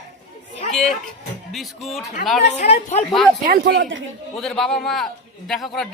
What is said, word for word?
cake, biscuit, লাড়ু, ওদের বাবা মা দেখা করার